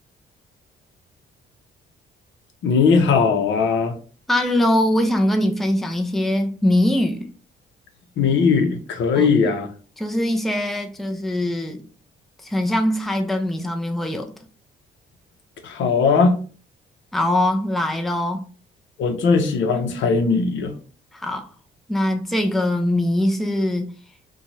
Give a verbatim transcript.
你好啊，Hello，我想跟你分享一些谜语，谜语可以嗯，啊。就是一些就是很像猜灯谜上面会有的。好啊，好哦，来咯。我最喜欢猜谜了。好，那这个谜是